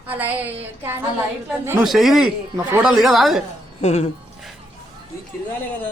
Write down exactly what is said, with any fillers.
నువ్వు చెయ్యి నా ఫోటోలు దిగదా